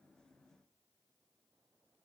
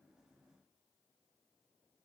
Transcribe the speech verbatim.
(no speech)